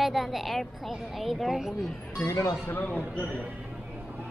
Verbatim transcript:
than the airplane later.